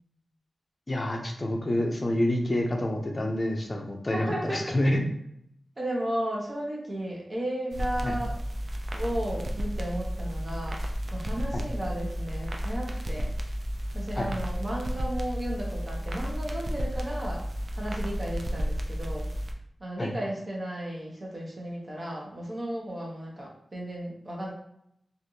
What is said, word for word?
いや、ちょっと僕、そのユリ系かと思って断念したのもったいなかったですかね。でも、正直、映はい。画を見て思ったのが、そのはい。話がですね、早くて、私、はい。あの、漫画も読んだことあって、漫画を読んでるから話理解できたんですけど、あの、はい。理解してない人と一緒に見たら、もうその子はもうなんか、全然わかん